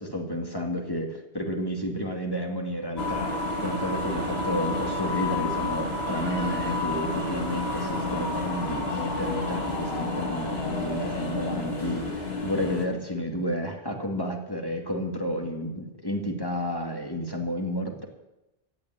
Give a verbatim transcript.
stavo pensando che per quello che mi dicevi prima dei demoni, in realtà una cosa che mi ha fatto sorridere, diciamo, tra me e me, che effettivamente si stanno facendo di vorrei vederci noi due a combattere contro in- entità, eh, diciamo, immort-